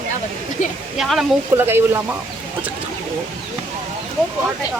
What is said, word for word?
யானை மூக்குள்ள கை விடலாமா?